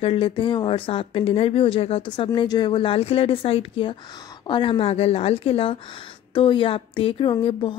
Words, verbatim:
कर लेते हैं और साथ में डिनर भी हो जाएगा। तो सब ने जो है वो लाल किला डिसाइड किया और हम आ गए लाल किला। तो ये आप देख रहे होंगे बहुत